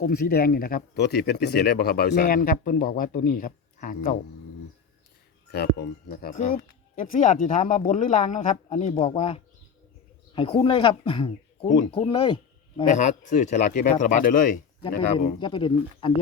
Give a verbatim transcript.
กลมสีแดงนี่นะครับตัวที่เป็นพิเศษเลยบ่ครับบ่าวอีสานแมนครับเพิ่นบอกว่าตัวนี้ครับหาเก้าครับผมนะครับคือเอฟซีอาจจะถามมาบนหรือล่างนะครับอันนี้บอกว่าให้คูณเลยครับคูณคูณเลยไปหาซื้อฉลากกินแบ่งรัฐบาลได้เลยนะครับผมอย่าไปเด่นอันเดียว